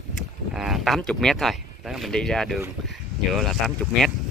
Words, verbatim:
à, tám mươi mét thôi. Đó, mình đi ra đường nhựa là tám mươi mét.